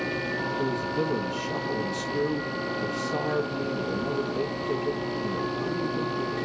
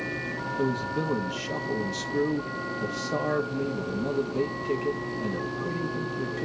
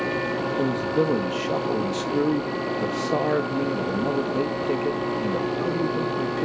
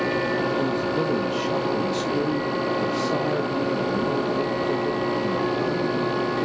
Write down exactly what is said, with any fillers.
Those villains shuffle and slew, with Sarg mean another big ticket and a hundred people